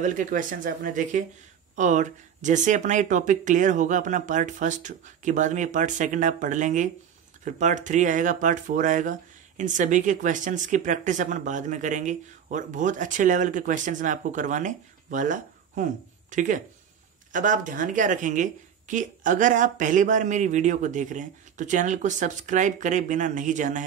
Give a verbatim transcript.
Level के questions आपने देखे। और जैसे अपना ये टॉपिक क्लियर होगा, अपना पार्ट फर्स्ट के बाद में ये पार्ट सेकंड आप पढ़ लेंगे, फिर पार्ट थ्री आएगा, पार्ट फोर आएगा, इन सभी के क्वेश्चंस की प्रैक्टिस अपन बाद में करेंगे और बहुत अच्छे लेवल के क्वेश्चंस मैं आपको करवाने वाला हूँ। ठीक है, अब आप ध्यान क्या रखेंगे कि अगर आप पहली बार मेरी वीडियो को देख रहे हैं तो चैनल को सब्सक्राइब करे बिना नहीं जाना है।